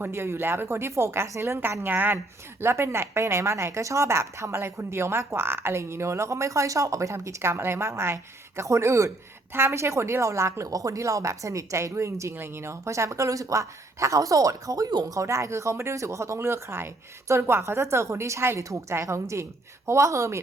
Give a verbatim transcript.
คนเดียวอยู่แล้วเป็นคนที่โฟกัสในเรื่องการงานแล้วเป็นไหนไปไหนมาไหนก็ชอบแบบทำอะไรคนเดียวมากกว่าอะไรอย่างงี้เนอะแล้วก็ไม่ค่อยชอบออกไปทำกิจกรรมอะไรมากมายกับคนอื่นถ้าไม่ใช่คนที่เรารักหรือว่าคนที่เราแบบสนิทใจด้วยจริงๆอะไรอย่างงี้เนาะเพราะฉะนั้นก็รู้สึกว่าถ้าเขาโสดเขาก็อยู่ของเขาได้คือเขาไม่ได้รู้สึกว่าเขาต้องเลือกใครจนกว่าเขาจะเจอคนที่ใช่หรือถูกใจเขาจริงๆเพราะว่าเฮอร์มิต